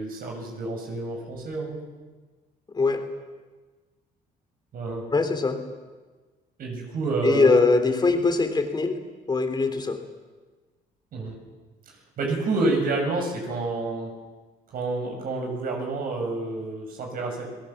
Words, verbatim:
Les services de renseignement français, hein. Ouais. Voilà. Ouais, c'est ça. Et du coup, Et heu heu, des fois, ils bossent avec la C N I L pour réguler tout ça. Mmh mh. Bah, du coup, heu, idéalement, c'est quand quand quand le gouvernement, heu, s'intéresse à